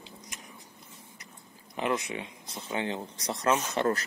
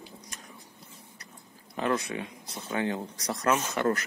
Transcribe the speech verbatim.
Хороший сохранил. Сохран хороший.